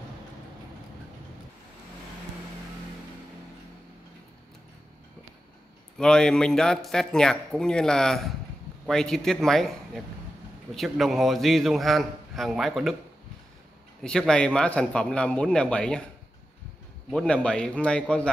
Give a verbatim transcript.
Rồi mình đã test nhạc cũng như là quay chi tiết máy của chiếc đồng hồ Ji Zhonghan hàng máy của Đức. Thì chiếc này mã sản phẩm là bốn không bảy nhé. bốn không bảy hôm nay có giá